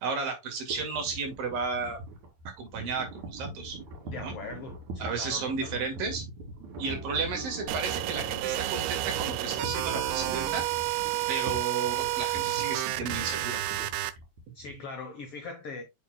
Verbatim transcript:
Ahora, la percepción no siempre va acompañada con los datos. De acuerdo. A veces son diferentes. Y el problema es ese. Parece que la gente está contenta con lo que está haciendo la presidenta, pero la gente sigue sintiendo insegura. Sí, claro. Y fíjate,